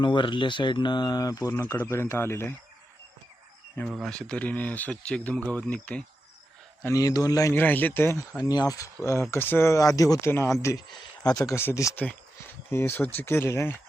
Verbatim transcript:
वरल्या साईडनं पूर्ण कडेपर्यंत आलेलं आहे. हे बघा अशा तऱ्हेने स्वच्छ एकदम गवत निघते. आणि दोन लाईनी राहिलेत आणि आप कसं आधी होतं ना आधी आता कसं दिसतंय हे स्वच्छ केलेलं आहे.